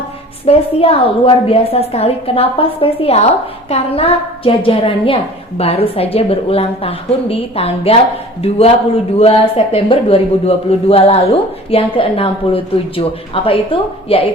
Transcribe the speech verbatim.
Spesial, luar biasa sekali. Kenapa spesial? Karena jajarannya baru saja berulang tahun di tanggal dua puluh dua September dua ribu dua puluh dua lalu, yang ke enam puluh tujuh. Apa itu? Yaitu